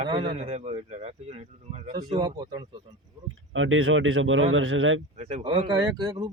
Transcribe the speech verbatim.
અઢીસો અઢીસો બરોબર છે સાહેબ.